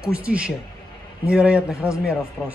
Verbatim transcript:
Кустище невероятных размеров просто.